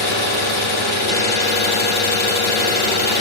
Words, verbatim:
(no speech)